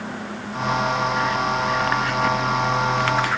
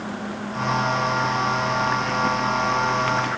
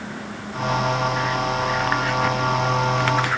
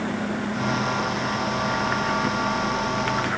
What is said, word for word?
(no speech)